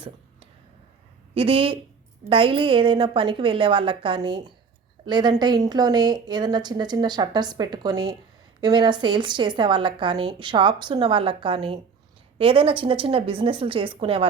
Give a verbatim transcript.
ఇది డైలీ ఏదైనా పనికి వెళ్ళే వాళ్ళకి కానీ లేదంటే ఇంట్లోనే ఏదైనా చిన్న చిన్న షట్టర్స్ పెట్టుకొని ఏమైనా సేల్స్ చేసే వాళ్ళకి కానీ షాప్స్ ఉన్న వాళ్ళకి కానీ ఏదైనా చిన్న చిన్న బిజినెస్లు చేసుకునే వాళ్ళకి